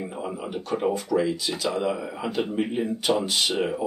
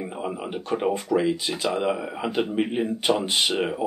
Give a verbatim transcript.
On, on the cut-off grades, it's either one hundred million tons uh,